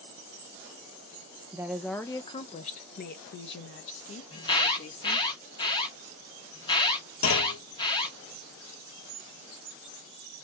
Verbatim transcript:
That is already accomplished, may it please your majesty, said Jason.